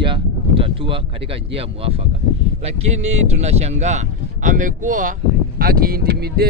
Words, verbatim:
ya kutatua katika njia mwafaka. Lakini tunashangaa amekuwa akiintimidate